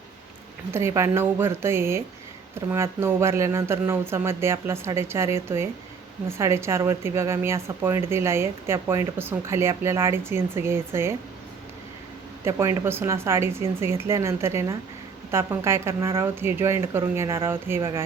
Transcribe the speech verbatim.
तर हे पहा नऊ भरतं आहे. तर मग आता नऊ भरल्यानंतर नऊचा मध्ये आपला साडेचार येतो आहे. मग साडेचारवरती बघा मी असा पॉईंट दिला आहे. त्या पॉईंटपासून खाली आपल्याला अडीच इंच घ्यायचं आहे. त्या पॉईंटपासून असं अडीच इंच घेतल्यानंतर आहे ना, आता आपण काय करणार आहोत, हे जॉईंट करून घेणार आहोत. हे बघा